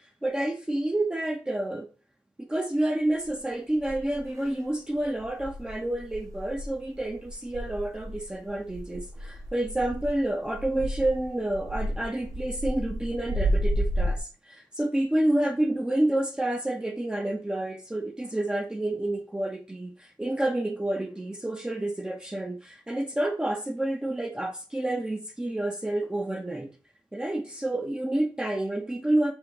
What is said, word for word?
But I feel that uh, because we are in a society where we, are, we were used to a lot of manual labor, so we tend to see a lot of disadvantages. For example, uh, automation uh, are, are replacing routine and repetitive tasks. So people who have been doing those tasks are getting unemployed. So it is resulting in inequality, income inequality, social disruption, and it's not possible to like upskill and reskill yourself overnight, right? So you need time, and people who are